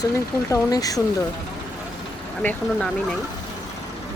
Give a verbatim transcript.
Swimming পুলটা অনেক সুন্দর, আমি এখনো নামি নাই।